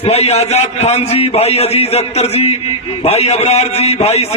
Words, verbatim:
भाई आजाद खान जी, भाई अजीज अख्तर जी, भाई अबरार जी, भाई